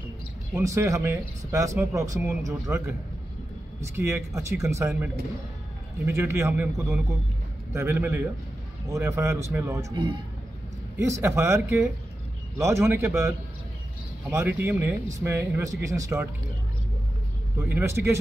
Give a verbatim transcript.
उनसे हमें स्पैस्मोप्रॉक्सिमोन जो ड्रग है इसकी एक अच्छी कंसाइनमेंट मिली। इमीडिएटली हमने उनको दोनों को तहवील में लिया और एफ आई आर उसमें लॉन्च हुई। इस एफ आई आर के लॉन्च होने के बाद हमारी टीम ने इसमें इन्वेस्टिगेशन स्टार्ट किया। तो इन्वेस्टिगेशन